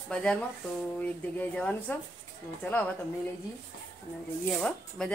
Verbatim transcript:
બજારમાં, તો એક જગ્યાએ જવાનું છે, તો ચાલો હવે તમને લઈ જઈએ અને જઈએ હવે બજાર.